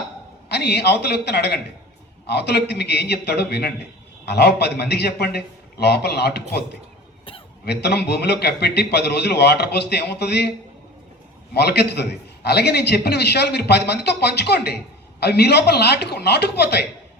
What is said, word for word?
అని అవతల వ్యక్తిని అడగండి. అవతల వ్యక్తి మీకు ఏం చెప్తాడో వినండి. అలా పది మందికి చెప్పండి, లోపల నాటుకుపోద్ది. విత్తనం భూమిలో కప్పెట్టి పది రోజులు వాటర్ పోస్తే ఏమవుతుంది? మొలకెత్తుతుంది. అలాగే నేను చెప్పిన విషయాలు మీరు పది మందితో పంచుకోండి, అవి మీ లోపల నాటుకు నాటుకుపోతాయి.